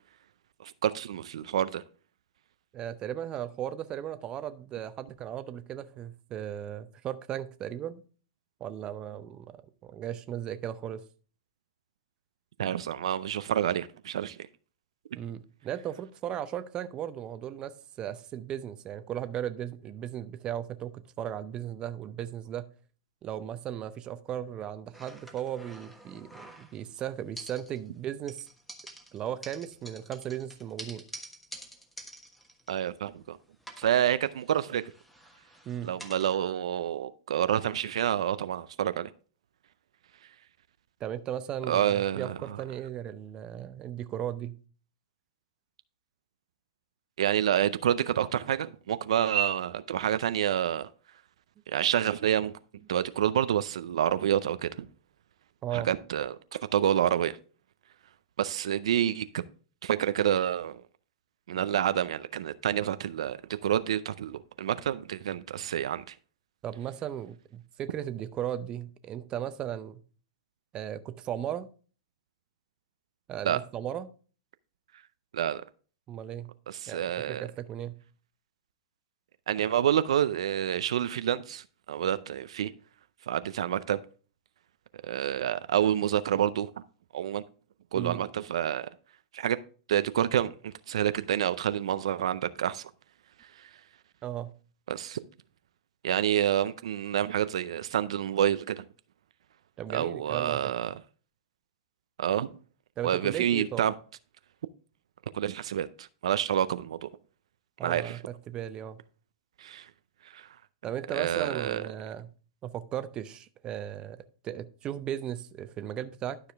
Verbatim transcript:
فكرت في الم- في الحوار ده. آه، تقريبا الحوار ده تقريبا اتعرض، آه، حد كان عرضه قبل كده في في في شارك تانك تقريبا، ولا ما ما ما جاش ناس زي كده خالص. مش عارف صراحة، ما مش بتفرج عليه، مش عارف ليه. امم لا، انت المفروض تتفرج على شارك تانك برضه، ما هو دول ناس اساس البيزنس يعني، كل واحد بيعرض البيز- البيزنس بتاعه، فانت ممكن تتفرج على البيزنس ده والبيزنس ده. لو مثلا ما فيش افكار عند حد، فهو بي بي بيست- بيستنتج بيزنس اللي هو خامس من الخمسه بيزنس الموجودين. ايوه فاهمك اه. فهي كانت مجرد فكرة. لو امم ما لو قررت امشي فيها اه طبعا هتفرج عليه. طب انت مثلا في افكار آه تانية ايه غير ال- الديكورات دي؟ يعني لا، الديكورات دي كانت اكتر حاجة. ممكن بقى تبقى حاجة تانية. يعني الشغف ليا ممكن تبقى ديكورات برضو، بس العربيات او كده. اه. حاجات آه، تحطها جوه العربية. بس دي كانت فكرة كده من اللا عدم يعني. لكن التانية بتاعت الديكورات دي بتاعت المكتب دي كانت أساسية عندي. طب مثلا فكرة الديكورات دي، انت مثلا آه كنت في عمارة، آه، هندسة لا عمارة؟ لا لا. امال ايه؟ بس يعني الفكرة جات آه، لك منين؟ يعني ما بقول لك هو آه، شغل الفريلانس أنا بدأت فيه. فعديت على المكتب. آه، أول مذاكرة برضو عموما كله على المكتب. ففي حاجات ديكور كده ممكن تسهلك الدنيا أو تخلي المنظر عندك أحسن. اه. بس يعني آه، ممكن نعمل حاجات زي ستاند الموبايل كده. طب جميل أو الكلام ده على فكرة. اه آه، طب انت ويبقى كلية في ايه طب؟ بتاع. أنا كلية حاسبات ملهاش علاقة بالموضوع. أنا اه، انا عارف. خدت بالي اه. طب انت مثلا آه، آه ما فكرتش آه ت- تشوف بيزنس في المجال بتاعك؟